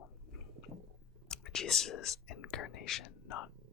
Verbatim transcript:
Jesus incarnation, not